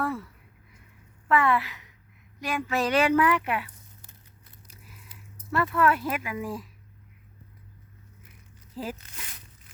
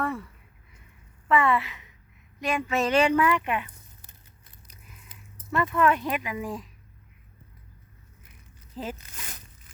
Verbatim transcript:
ป่าเรียนไปเรียนมากอะมาพ่อเฮ็ดอันนี้เฮ็ด